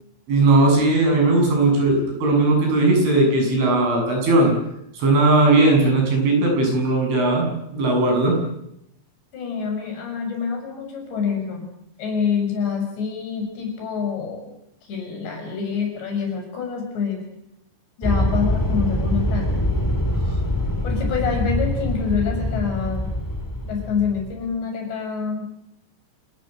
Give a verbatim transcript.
Y no, sí, a mí me gusta mucho, por lo mismo que tú dijiste, de que si la canción suena bien, suena chimpita, pues uno ya la guarda. Sí, a mí, ah, yo me baso mucho por eso. Eh, ya sí, tipo que la letra y esas cosas, pues ya pasan como a un segundo plano. Porque pues hay veces que incluso las, la- las canciones tienen una letra